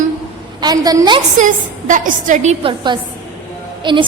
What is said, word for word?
and the next is the study purpose. In